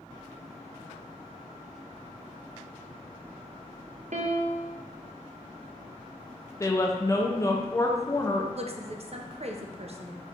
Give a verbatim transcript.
They left no nook or corner. Looks as if some crazy person